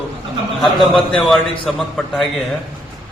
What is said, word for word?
ಹತ್ತೊಂಬತ್ತನೇ ವಾರ್ಡಿಗೆ ಸಂಬಂಧಪಟ್ಟ ಹಾಗೆ